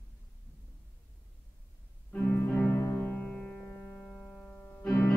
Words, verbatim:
(no speech)